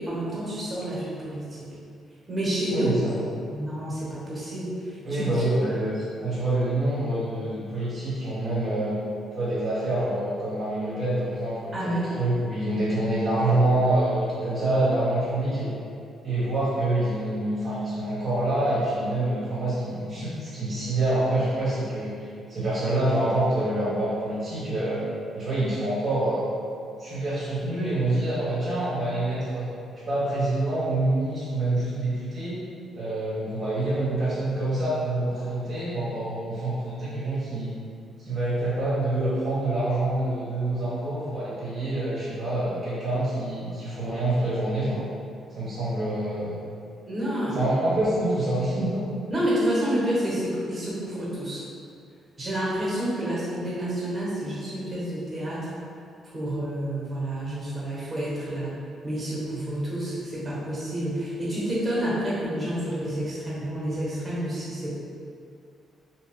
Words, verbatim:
et en même temps, tu sors de la vie politique. Mais chez Oui, nous, ça non, c'est pas possible. oui, Tu bah, oui, dis bah, le quand tu vois le nombre de de politiques qui ont même, heu, tu vois, des affaires, heu, comme Marine Le Pen, par exemple, heu, ah qui a des mais trucs où ils ont détourné de l'argent, heu, des trucs comme ça, de l'argent public et et voir qu'ils ont enfin, ils sont encore là et puis même, heu, enfin moi ce qui me ce qui me sidère un peu à chaque fois, c'est que ces personnes-là, peu importe, heu, leur bord politique, heu, bah, tu vois, ils sont encore, heu, super soutenus et vont se dire: «Bah, tiens, on va les mettre, heu, je sais pas, président ou ministre ou même juste député». Heu, donc on va élire une personne comme ça pour notre santé, on va pas on va présenter quelqu'un qui qui va être capable de prendre de l'argent de de nos impôts pour aller payer, heu, je sais pas, heu, quelqu'un qui qui fout rien toute la journée. Enfin, ça me semble, heu, c'est non, un un peu fou tout ça. non, mais de toute façon, le pire, c'est qu'ils se cou ils se couvrent tous. J'ai l'impression que l'Assemblée nationale, c'est juste une pièce de théâtre pour, heu, voilà, juste, voilà, il faut être là. Mais ils se couvrent tous, c'est pas possible et tu t'étonnes après que les gens votent les extrêmes. Bon, les extrêmes aussi, c'est